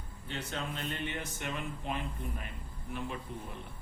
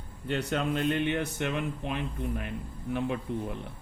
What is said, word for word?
जैसे हमने ले लिया seven point two nine number two वाला।